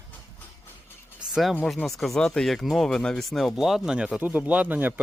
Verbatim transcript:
Все, можна сказати, як нове навісне обладнання. Та тут обладнання